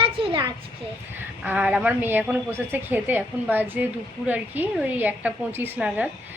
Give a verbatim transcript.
ছিল আজকে। আর আমার মেয়ে এখনো বসেছে খেতে, এখন বাজে দুপুর আর কি ওই একটা পঁচিশ নাগাদ।